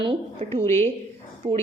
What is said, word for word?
ਨੂੰ ਭਟੂਰੇ ਪੂੜੀ